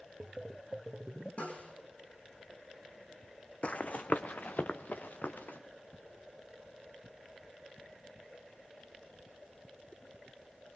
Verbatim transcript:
(no speech)